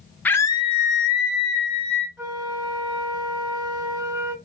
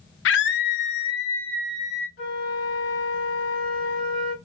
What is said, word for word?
(no speech)